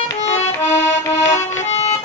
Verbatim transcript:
(no speech)